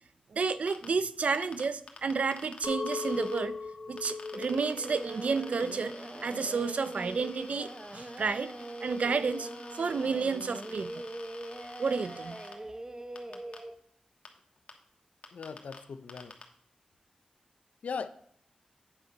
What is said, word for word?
They like these challenges and rapid changes in the world, which remains the Indian culture as a source of identity, pride, and guidance for millions of people. What do you think? Yeah, that's good. Well, yeah,